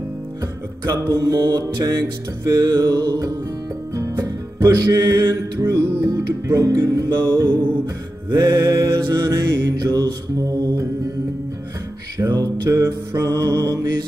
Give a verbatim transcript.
A couple more tanks to fill, pushing through to Broken Bow. There's an angel's home, shelter from these